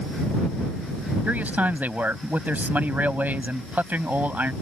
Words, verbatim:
Curious times they were, with their smutty railways and puttering old iron